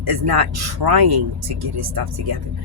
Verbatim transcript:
is not trying to get his stuff together.